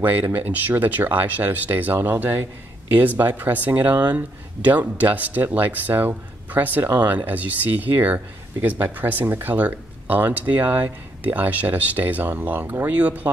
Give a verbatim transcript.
way to ensure that your eyeshadow stays on all day is by pressing it on. Don't dust it like so. Press it on as you see here, because by pressing the color onto the eye, the eyeshadow stays on longer. The more you apply